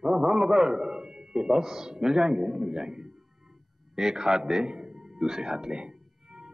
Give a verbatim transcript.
हाँ हाँ मगर बस मिल जाएंगे मिल जाएंगे। एक हाथ दे दूसरे हाथ ले।